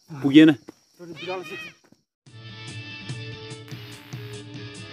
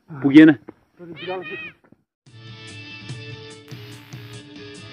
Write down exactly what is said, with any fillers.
Bu gene.